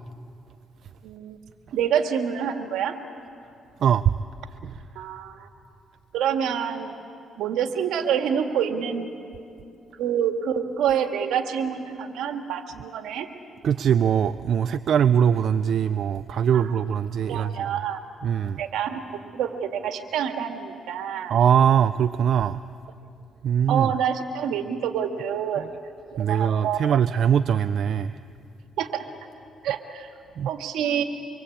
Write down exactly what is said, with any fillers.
내가 질문을 하는 거야? 어. 아, 그러면 먼저 생각을 해놓고 있는 그, 그거에 내가 질문을 하면 맞추는 거네? 그렇지. 뭐, 뭐 색깔을 물어보든지 뭐 가격을 물어보든지 이런 식으로. 음. 내가 물어볼게. 내가 식당을 다니니까. 아, 그렇구나. 음. 어, 나 식당 매니저거든. 내가 어. 테마를 잘못 정했네. 혹시